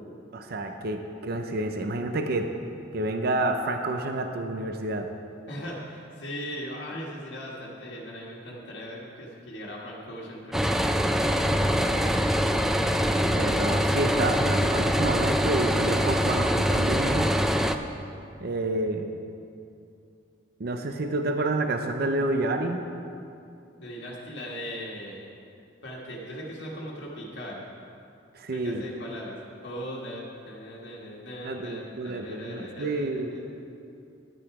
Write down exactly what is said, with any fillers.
O sea, qué coincidencia. Imagínate que, que venga Frank Ocean a tu universidad. Sí, ay, eso sería bastante genial. A mí me encantaría ver que, que llegara Frank Ocean, pero Pero sí, está, imagínate que, que eh, no sé si tú te acuerdas de la canción de Leo Yanni. de Dynasty, la de... Espérate, yo sé que es una como tropical. Creo que ya sé cuál Sí. hablas. Oh, de... de- de- de- de- de- de- de- de- de- de- Sí.